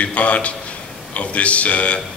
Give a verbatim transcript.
Be part of this uh,